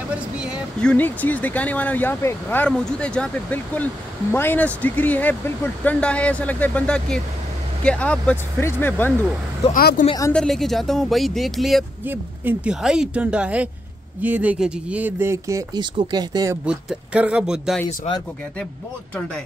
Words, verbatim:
भी है। यूनिक चीज़ दिखाने वाला हूँ, यहाँ पे घर मौजूद है जहाँ पे बिल्कुल माइनस डिग्री है, बिल्कुल ठंडा है, ऐसा लगता है बंदा के कि आप बस फ्रिज में बंद हो। तो आपको मैं अंदर लेके जाता हूँ भाई, देख लिए ये इंतहाई ठंडा है। ये देखे जी, ये देखे, इसको कहते हैं बुद्ध, करगा बुद्धा, इस गार को कहते हैं, बहुत ठंडा है।